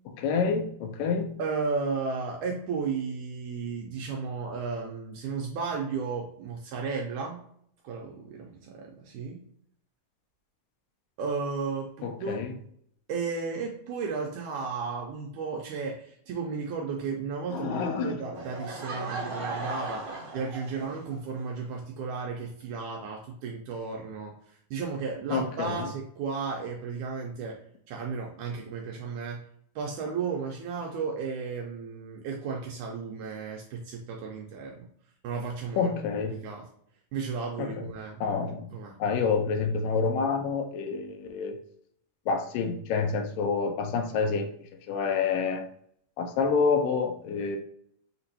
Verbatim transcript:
Ok, ok. Eh, e poi, diciamo, ehm, se non sbaglio, mozzarella. Quella vuol dire mozzarella, sì. Eh, pu- Ok. pu- e, e poi in realtà un po', cioè, tipo mi ricordo che una volta addirittura da- dal ristorante dove andava gli aggiungevano anche un formaggio particolare che filava tutto intorno. Diciamo che la Ok. base qua è praticamente, cioè almeno anche come piace a me, pasta all'uovo macinato e, mm, e qualche salume spezzettato all'interno. Non la facciamo Ok. molto complicata. Invece da voi Ok. com'è? No. Com'è? Ah, io per esempio sono romano e va semplice, cioè nel senso abbastanza semplice, cioè pasta all'uovo, eh,